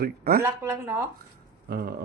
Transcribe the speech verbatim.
Black lang, no? Oo.